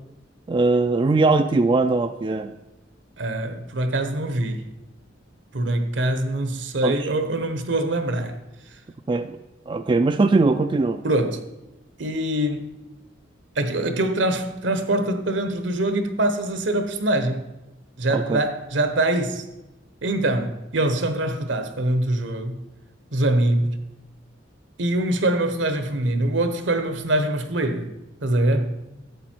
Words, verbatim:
Uh, Reality One ou o que é? Ah, por acaso não vi. Por acaso não sei, Podes- ou, ou não me estou a relembrar. Ok, ok, mas continua, continua. Pronto. E aquilo, aquilo trans- transporta-te para dentro do jogo e tu passas a ser a personagem. Já te Ok. dá, já te dá isso. Então, eles são transportados para dentro do jogo, os amigos, e um escolhe uma personagem feminina, o outro escolhe uma personagem masculina. Estás a ver?